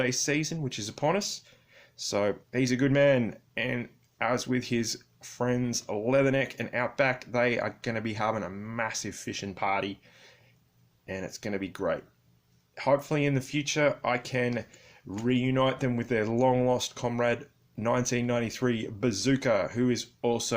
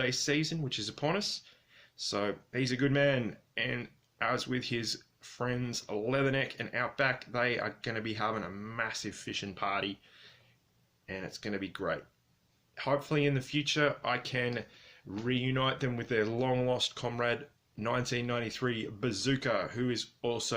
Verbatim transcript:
season, which is upon us. So he's a good man, and as with his friends Leatherneck and Outback, they are going to be having a massive fishing party, and it's going to be great. Hopefully in the future I can reunite them with their long lost comrade nineteen ninety-three Bazooka, who is also